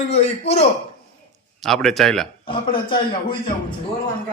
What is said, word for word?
પૂરો આપણે ચાલ્યા આપણે ચાલ્યા હોઈ જવું છે.